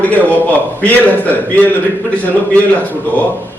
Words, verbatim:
ಒಬ್ಬ P L ಹಾಕ್ತಾರೆ, P L writ petition P L ಹಾಕ್ಸ್ಬಿಟ್ಟು